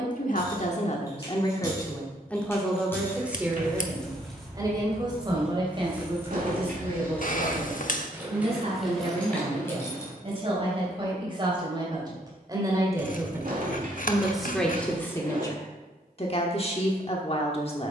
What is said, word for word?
went through half a dozen others and recurred to it, and puzzled over its exterior living, and again postponed what I fancied would prove a disagreeable experience. And this happened every now and again, until I had quite exhausted my budget, and then I did open it, and looked straight to the signature, took out the sheath of Wilder's letter.